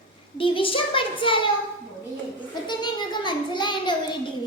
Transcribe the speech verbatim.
Division പഠിച്ചാലോ? ഇപ്പൊ തന്നെ നിങ്ങൾക്ക് മനസ്സിലായല്ലോ ഒരു ഡിവിഷൻ.